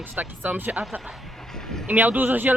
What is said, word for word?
Taki sąsiad i miał dużo zielonych.